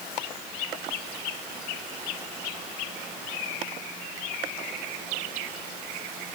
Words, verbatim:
(no speech)